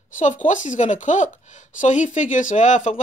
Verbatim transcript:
So, of course, he's going to cook. So he figures, well, if I'm going